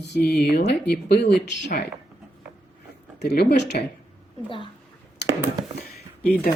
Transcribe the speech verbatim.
їли і пили чай. Ти любиш чай? Да. Да. І давай.